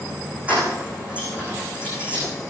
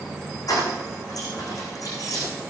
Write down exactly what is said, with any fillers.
(no speech)